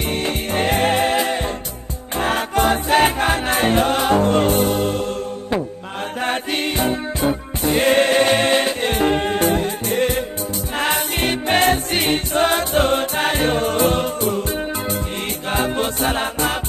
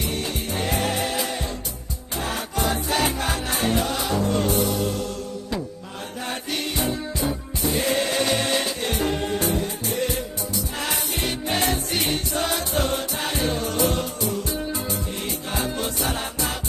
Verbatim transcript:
Salanga